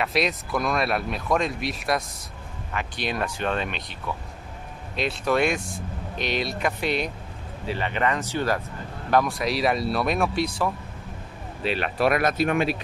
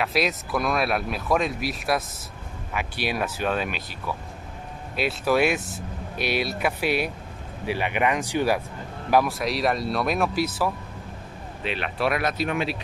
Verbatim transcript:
cafés con una de las mejores vistas aquí en la Ciudad de México. Esto es el café de la gran ciudad. Vamos a ir al noveno piso de la Torre Latinoamericana.